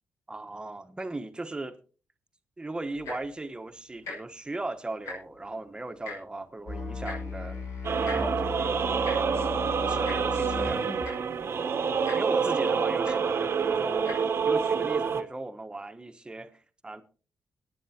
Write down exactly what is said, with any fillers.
哦，那你就是如果一玩一些游戏，比如说需要交流，然后没有交流的话，会不会影响你的这个游戏质量？因为我自己的玩游戏，比如说，给我举个例子，比如说我们玩一些啊